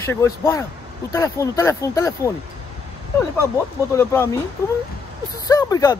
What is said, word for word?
Chegou e disse, bora, o telefone, o telefone, o telefone. Eu olhei pra moto, o moto olhou pra mim, você é um brigadeiro.